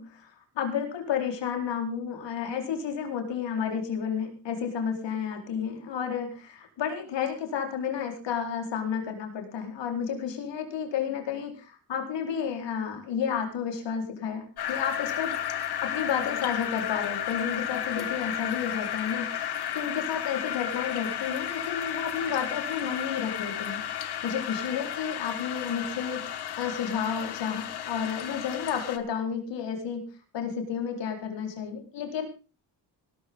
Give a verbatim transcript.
आप बिल्कुल परेशान ना हों अ, ऐसी चीज़ें होती हैं हमारे जीवन में, ऐसी समस्याएँ आती हैं और बड़े धैर्य के साथ हमें ना इसका अ, सामना करना पड़ता है और मुझे खुशी है कि कहीं न कहीं आपने भी अ, ये आत्मविश्वास दिखाया कि आप इस पर अपनी बातें साझा कर पा रहे हैं। कई लोगों के साथ तो देखिए ऐसा भी हो जाता है ना कि उनके साथ ऐसी घटनाएँ घटती हैं, लेकिन वो अपनी बातें अपने मन में ही रख लेते हैं। मुझे खुशी है कि आपने मुझसे अ, सुझाव चाहा और मैं ज़रूर आपको बताऊँगी कि ऐसी परिस्थितियों में क्या करना चाहिए। लेकिन